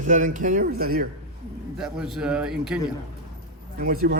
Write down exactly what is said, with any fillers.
Is that in Kenya or is that here? That was uh, in Kenya. And what's your